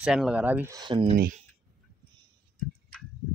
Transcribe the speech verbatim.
चैन लगा रहा अभी सन्नी।